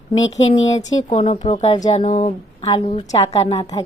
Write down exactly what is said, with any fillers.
মেখে নিয়েছি, কোনো প্রকার যেন আলুর চাকা না থাকে।